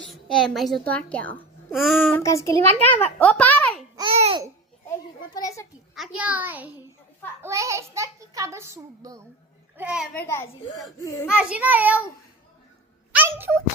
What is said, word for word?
É, mas eu tô aqui, ó. Hum. É por causa que ele vai gravar. Ô, para aí! Ei! Ei, vai aparecer aqui. Aqui, ó, R. O R é esse daqui, cabeçudão. É, verdade. Então, imagina eu. Ai, que